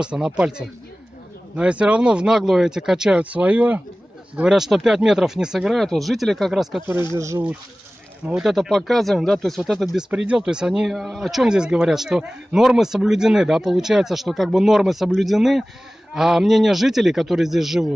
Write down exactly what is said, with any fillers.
Просто на пальцах. Но и все равно в наглую эти качают свое. Говорят, что пять метров не сыграют. Вот жители как раз, которые здесь живут. Но вот это показываем, да, то есть вот этот беспредел. То есть они о чем здесь говорят? Что нормы соблюдены, да, получается, что как бы нормы соблюдены, а мнение жителей, которые здесь живут,